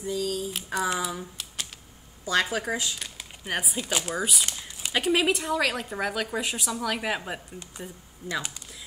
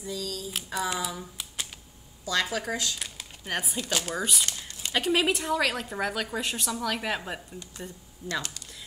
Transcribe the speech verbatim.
the um, black licorice, and that's like the worst. I can maybe tolerate like the red licorice or something like that, but the, no.